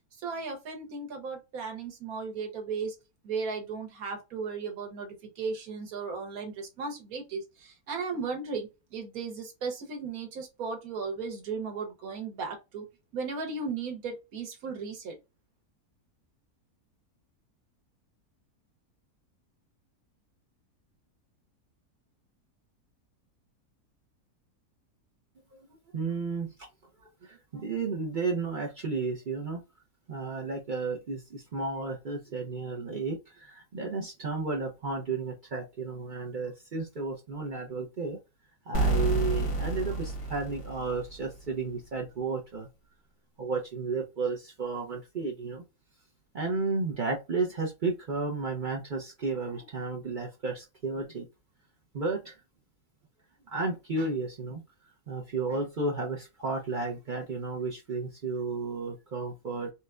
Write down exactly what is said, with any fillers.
So I often think about planning small getaways where I don't have to worry about notifications or online responsibilities. And I'm wondering if there's a specific nature spot you always dream about going back to whenever you need that peaceful reset. Hmm. There, there no actually is, you know, uh, like a is small hillside near a lake that I stumbled upon during a trek, you know, and uh, since there was no network there, I ended up spending hours just sitting beside water, watching ripples form and fade, you know. And that place has become my mental escape every time life gets chaotic. But I'm curious, you know, uh, if you also have a spot like that, you know, which brings you comfort